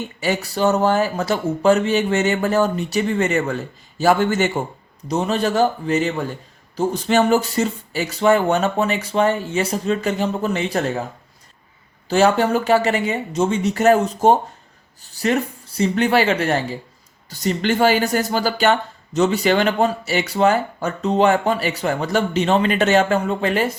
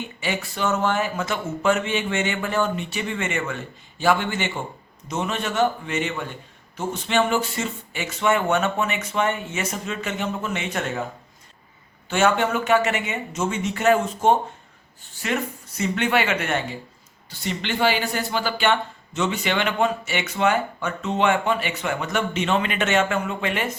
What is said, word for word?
X और Y, मतलब ऊपर भी एक वेरिएबल है और नीचे भी वेरिएबल है, यहाँ पे भी देखो दोनों जगह वेरिएबल है, तो उसमें हम लोग सिर्फ x Y one upon x Y ये सब्स्टिट्यूट करके हम लोग को नहीं चलेगा। तो यहाँ पे हम लोग क्या करेंगे, जो भी दिख रहा है उसको सिर्फ सिंप्लीफाई करते जाएंगे। तो सिंप्लीफाई इन सेंस मतलब क्या, जो भी सेवन अपॉन एक्स वाई और to Y upon x Y, मतलब डिनोमिनेटर यहाँ पे हम लोग पहले